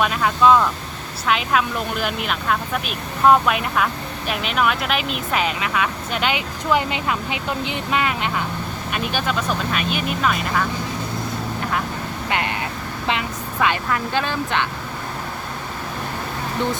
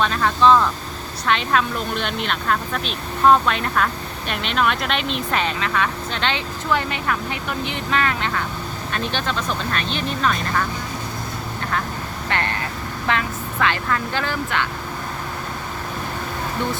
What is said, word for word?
นะคะก็ใช้ทำโรงเรือนมีหลังคาพลาสติกครอบไว้นะคะอย่างน้อยๆจะได้มีแสงนะคะจะได้ช่วยไม่ทำให้ต้นยืดมากนะคะอันนี้ก็จะประสบปัญหายืดนิดหน่อยนะคะนะคะแต่บางสายพันธุ์ก็เริ่มจะดู